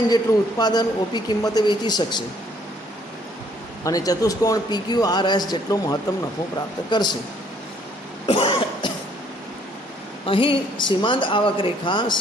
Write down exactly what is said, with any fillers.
જેટલું ઉત્પાદન ઓપી કિંમતે વેચી શકશે અને ચતુષ્કોણ પીક્યુ આર એસ જેટલો મહત્તમ નફો પ્રાપ્ત કરશે. અહીં સીમાંત આવક રેખા